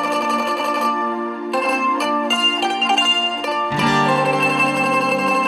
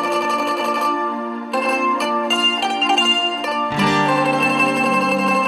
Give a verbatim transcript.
(no speech)